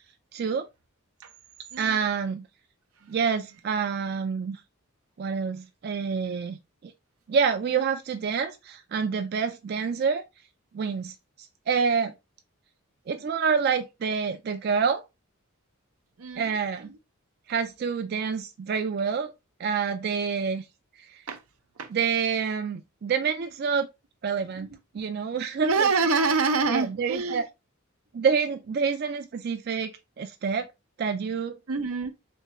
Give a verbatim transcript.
Two. Mm-hmm. And yes, um, what else? Uh, yeah, we have to dance, and the best dancer wins. Uh, it's more like the the girl uh, Mm-hmm. has to dance very well. Uh, the the um, the man is not relevant, you know. Uh, there is a there there isn't a specific step that you Mm-hmm.